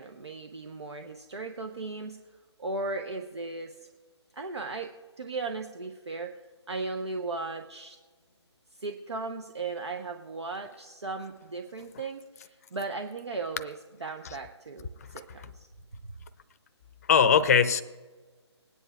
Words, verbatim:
maybe more historical themes, or is this, I don't know. I To be honest, to be fair, I only watch sitcoms and I have watched some different things, but I think I always bounce back to sitcoms. Oh, okay.